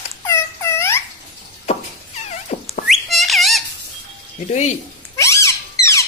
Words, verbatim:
Mitui.